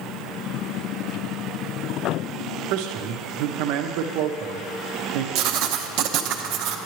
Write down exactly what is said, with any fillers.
Christian, who commanded with Clotho. Thank you.